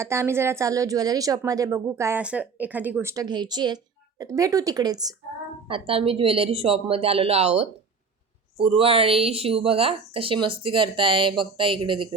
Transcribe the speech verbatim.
आता आम्ही जरा चाललो ज्वेलरी शॉपमध्ये, बघू काय असं एखादी गोष्ट घ्यायची आहे तर भेटू तिकडेच. आता आम्ही ज्वेलरी शॉपमध्ये आलेलो आहोत. पूर्वा आणि शिव बघा कसे मस्ती करताय, बघता इकडे तिकडे.